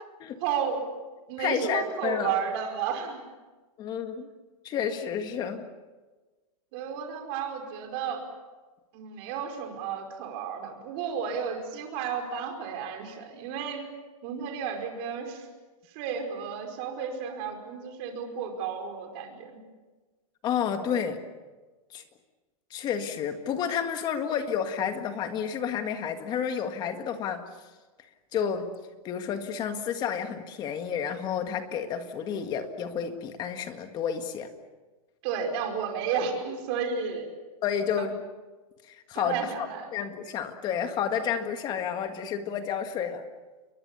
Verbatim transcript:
泡没什么太闪可玩儿的吧。嗯，确实是。对，渥太华我觉得，嗯，没有什么可玩儿的。不过我有计划要搬回安省，因为蒙特利尔这边税税和消费税还有工资税都过高了，我感觉。哦，对，确实。不过他们说，如果有孩子的话，你是不是还没孩子？他说有孩子的话，就比如说去上私校也很便宜，然后他给的福利也也会比安省的多一些，对，但我没有，所以所以就不好的好的太好来。沾不上，对，好的沾不上，然后只是多交税了。